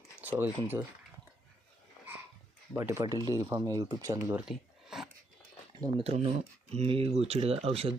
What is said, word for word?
स्वागत आहे तुमचं बाटे पाटील डेअरी फार्म या यूट्यूब चॅनलवरती. तर मित्रांनो, मी गोचिड औषध